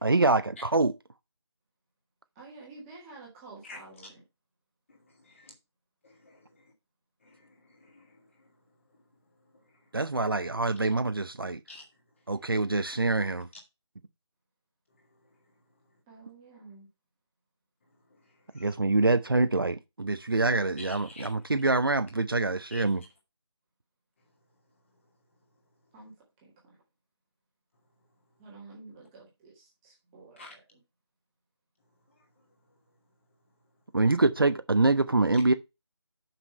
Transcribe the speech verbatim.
Like, he got like a cult. Oh yeah, he been had a cult following. That's why, like, all his baby mama just like okay with just sharing him. Oh yeah. I guess when you that turned, like, bitch, you, I gotta, yeah, I'm, I'm gonna keep y'all around, but bitch, I gotta share me. I'm fucking clown. Hold on, let me look up this sport. When you could take a nigga from an N B A